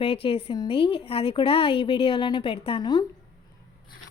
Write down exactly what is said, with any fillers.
Prepare చేసింది, అది కూడా ఈ వీడియోలోనే పెడతాను.